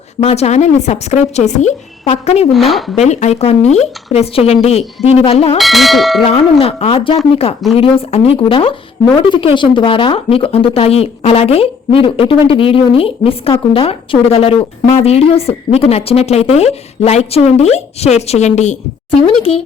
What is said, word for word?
మా ఛానల్ని సబ్స్క్రైబ్ చేసి పక్కనే ఉన్న బెల్ ఐకాన్ని ప్రెస్ చేయండి. దీనివల్ల మీకు రానున్న ఆధ్యాత్మిక వీడియోస్ అన్నీ కూడా నోటిఫికేషన్ ద్వారా మీకు అందుతాయి. అలాగే మీరు ఎటువంటి వీడియోని మిస్ కాకుండా చూడగలరు. మా వీడియోస్ మీకు నచ్చినట్లయితే లైక్ చేయండి, షేర్ చేయండి. శివునికి